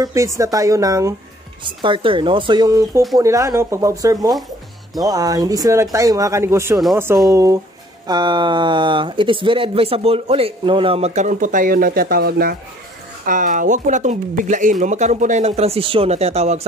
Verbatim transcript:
page na tayo ng starter, no? So yung pupo nila, no, pag ma-observe mo, no, uh, hindi sila nagtayo mga kanegosyo, no? So uh, it is very advisable uli, no, na magkaroon po tayo ng tinatawag na uh, wag po natong biglain, no? Magkaroon po tayo ng transisyon na tinatawag sa